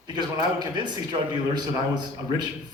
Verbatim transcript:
Because when I would convince these drug dealers that I was a rich